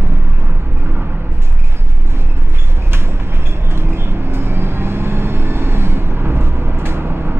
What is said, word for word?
(no speech)